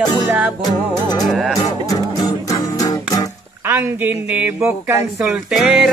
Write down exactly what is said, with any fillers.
Labo. Ang ginibok kang soltera.